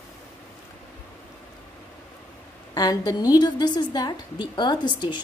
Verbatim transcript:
And the need of this is that the Earth station